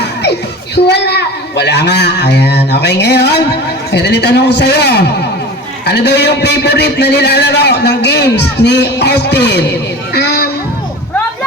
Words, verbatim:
Wala. Wala nga. Ayan. Okay, ngayon, ito ni tanong ko sa'yo. Ano daw yung favorite na nilalaro ng games ni Austin? Um,